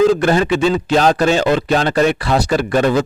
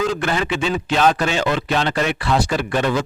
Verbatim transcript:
सूर्य ग्रहण के दिन क्या करें और क्या न करें, खासकर गर्भवती